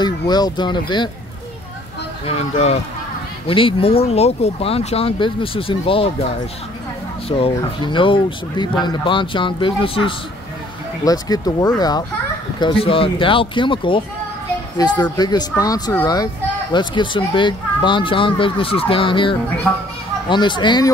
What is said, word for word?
Well done event, and uh, we need more local Bonchong businesses involved, guys. So if you know some people in the Bonchong businesses, let's get the word out, because uh, Dow Chemical is their biggest sponsor, right? Let's get some big Bonchong businesses down here on this annual